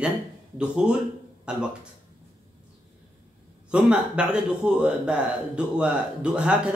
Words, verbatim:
إذن دخول الوقت، ثم بعد دخول وهكذا